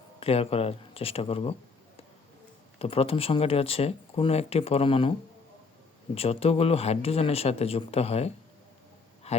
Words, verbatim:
Clear করার চেষ্টা করব। তো প্রথম সংজ্ঞাটি হচ্ছে, কোনো একটি পরমাণু যতগুলো হাইড্রোজেনের সাথে যুক্ত হয়